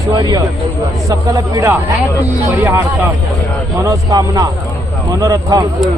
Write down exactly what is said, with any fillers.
ऐश्वर्य सकल पीडा परिहारता मनोस्कामना मनोरथम